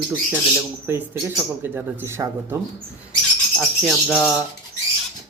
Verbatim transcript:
YouTube channel এবং page থেকে সকলকে জানাচ্ছি স্বাগতম। আজকে আমরা